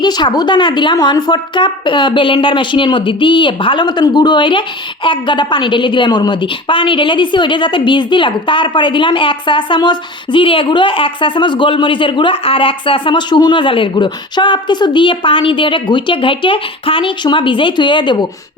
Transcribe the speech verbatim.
সাবুদানা দিলাম one fourth cup Blender মেশিনের মধ্যে দিয়ে ভালো মতন গুঁড়ো হয়ে এক গাদা পানি ঢেলে দিলাম ওর মধ্যে পানি ঢেলে দিছি ওইটা যাতে বীজ দিয়ে লাগুক তারপরে দিলাম এক চা চামচ জিরে গুঁড়ো এক চা চামচ গোলমরিচের গুঁড়ো আর এক চা চামচ শুকনো জালের গুঁড়ো সব কিছু দিয়ে পানি দিয়ে ঘুইটে ঘাইটে খানিক সময় ভিজেই থুয়ে দেবো।